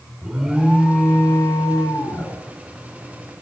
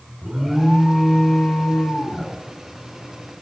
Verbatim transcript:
(no speech)